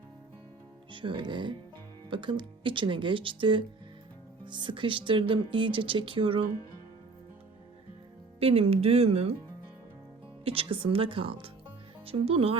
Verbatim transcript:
Şöyle bakın içine geçti. Sıkıştırdım, iyice çekiyorum. Benim düğümüm iç kısımda kaldı. Şimdi bunu